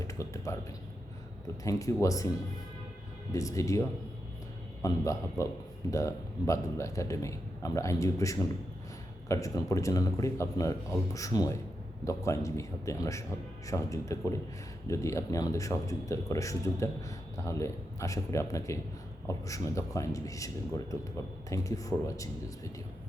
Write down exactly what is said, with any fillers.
করতে পারবেন। তো thank you watching this video on behalf of the বাদুল্লাহ academy. আমরা আইনজীবী প্রশিক্ষণ কার্যক্রম পরিচালনা করি। আপনার অল্প সময়ে দক্ষ আইনজীবী হতে আমরা সহযোগিতা করি। যদি আপনি আমাদের সহযোগিতা করার সুযোগ দেন তাহলে আশা করি আপনাকে অল্প সময়ে দক্ষ আইনজীবী হিসেবে গড়ে তুলতে পারবো। Thank you for watching this video.